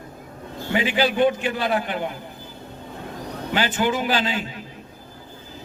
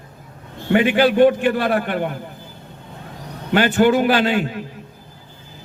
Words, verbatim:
Medical board के द्वारा करवा, मैं छोड़ूंगा नहीं।